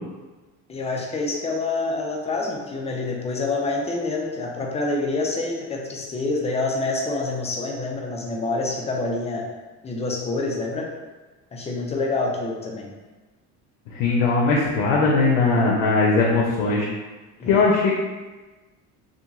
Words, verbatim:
E eu acho que é isso que ela, ela traz no filme ali. Depois ela vai entendendo que a própria alegria aceita que é a tristeza, daí elas mesclam as emoções, lembra? Nas memórias fica a bolinha de duas cores, lembra? Achei muito legal aquilo também. Sim, dá uma mesclada, né, na- nas emoções. Que eu acho que